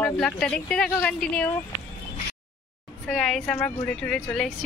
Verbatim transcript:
ব্লগটা দেখতে থাকো কন্টিনিউ। সো গাইস আমরা ঘুরে টুরে চলে এসেছি